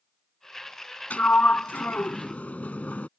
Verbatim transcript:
No, sei.